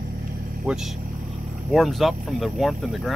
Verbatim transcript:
which warms up from the warmth in the ground.